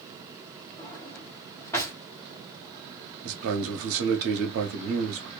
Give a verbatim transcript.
These plans were facilitated by the news